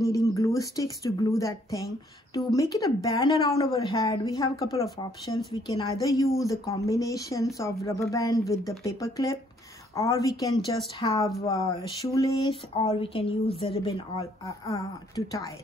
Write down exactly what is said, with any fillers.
needing glue sticks to glue that thing. To make it a band around our head, we have a couple of options. We can either use the combinations of rubber band with the paper clip, or we can just have uh, shoelace, or we can use the ribbon all uh, uh, to tie it.